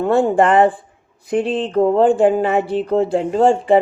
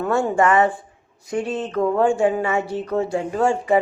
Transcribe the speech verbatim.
मोहनदास श्री गोवर्धन नाथ जी को दंडवत कर